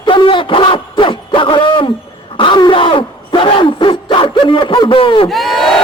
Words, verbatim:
কে নিয়ে খেলার চেষ্টা করেন, আমরাও সেভেন সিস্টারকে নিয়ে খেলবো।